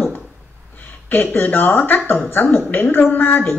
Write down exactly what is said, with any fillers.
mục. Kể từ đó, các tổng giám mục đến Roma để